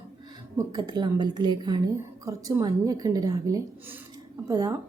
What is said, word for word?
മുക്കത്തുള്ള അമ്പലത്തിലേക്കാണ്. കുറച്ച് മഞ്ഞൊക്കെ ഉണ്ട് രാവിലെ. അപ്പോൾ അതാ